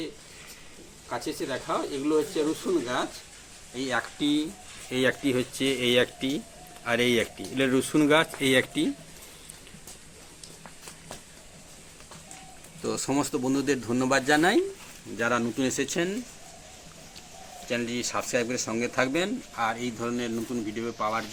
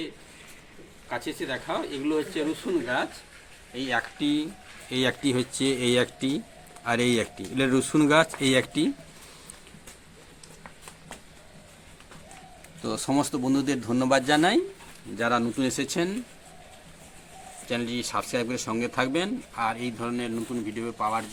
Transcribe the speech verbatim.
কাছে এসে দেখাও। এগুলো হচ্ছে রসুন গাছ, এই একটি, এই একটি হচ্ছে, এই একটি আর এই একটি, এগুলো রসুন গাছ, এই একটি। তো সমস্ত বন্ধুদের ধন্যবাদ জানাই, যারা নতুন এসেছেন চ্যানেলটি সাবস্ক্রাইব করে সঙ্গে থাকবেন আর এই ধরনের নতুন ভিডিও পাওয়ার